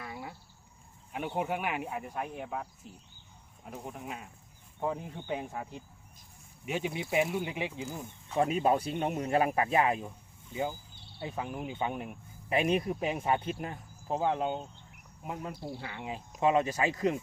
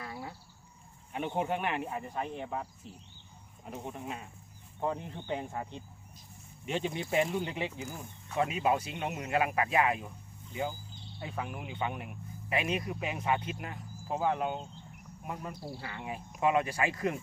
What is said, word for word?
ห่างนะอนาคตข้างหน้านี่อาจจะใช้แอร์บัสฉีดอนาคตข้างหน้าเพราะนี่คือแปลงสาธิตเดี๋ยวจะมีแปลงรุ่นเล็กๆอยู่นู่นตอนนี้เบาสิงน้องหมื่นกำลังตัดหญ้าอยู่เดี๋ยวไอ้ฝั่งนู้นอีกฝั่งหนึ่งแต่อันนี้คือแปลงสาธิตนะเพราะว่าเรามันมันปลูกห่างไงพอเราจะใช้เครื่อง